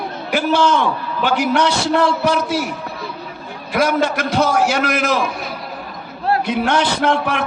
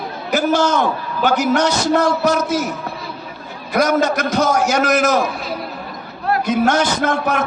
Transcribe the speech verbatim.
Kenal bagi National Party. Keram dak kentok yang no. Di National Party